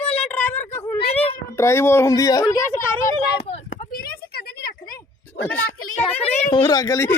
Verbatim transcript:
ਬੋਲਣਾ ਡਰਾਈਵਰ ਕੋ ਹੁੰਦੀ ਨਹੀਂ ਟਰਾਈਬੋਲ ਹੁੰਦੀ ਆ ਹੁੰਦੀ ਅਸੀਂ ਕਰ ਹੀ ਨਹੀਂ ਲੈ ਵੀਰੇ ਅਸੀਂ ਕਦੇ ਨਹੀਂ ਰੱਖਦੇ ਉਹ ਰੱਖ ਲਈ ਉਹ ਰੱਖ ਲਈ